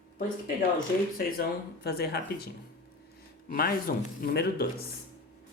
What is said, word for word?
Depois que pegar o jeito, vocês vão fazer rapidinho. Mais um, número dois.